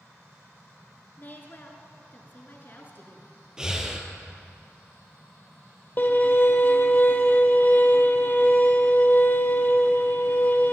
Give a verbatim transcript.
May as well. Don't see much else to do.